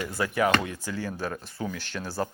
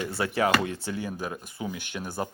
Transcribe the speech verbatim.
затягує циліндр, суміш ще не запалена.